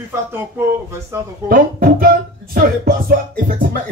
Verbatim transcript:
Donc, pour que ce repas soit effectivement